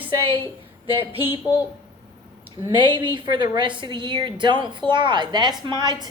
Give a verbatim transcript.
say that people maybe for the rest of the year don't fly. That's my